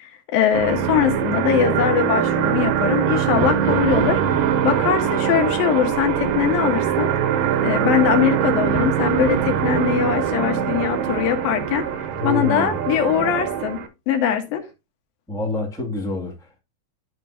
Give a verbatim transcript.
Eee, sonrasında da yazar ve başvurumu yaparım. İnşallah kabul olur. Bakarsın şöyle bir şey olur. Sen tekneni alırsın. Eee, ben de Amerika'da olurum. Sen böyle teknenle yavaş yavaş dünya turu yaparken bana da bir uğrarsın. Ne dersin? Vallahi çok güzel olur.